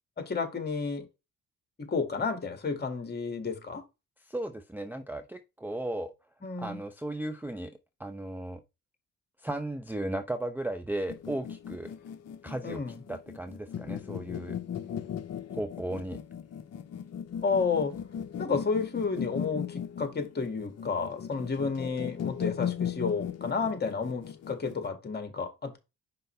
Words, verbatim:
ま、気楽に行こうかなみたいな、そういう感じですか？そうですね、なんか結構、うん。あの、そういう風に、あの、さんじゅう半ばぐらいで大きく舵を切っうん。たって感じですかね、そういう方向に。ああ、なんかそういう風に思うきっかけというか、その自分にもっと優しくしようかなみたいな思うきっかけとかって何かあ